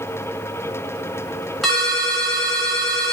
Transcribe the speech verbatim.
(no speech)